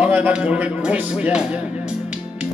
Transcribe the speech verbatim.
On va mettre le quiz bien.